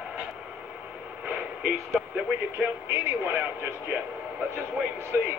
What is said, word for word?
He stopped that we could count anyone out just yet. Let's just wait and see.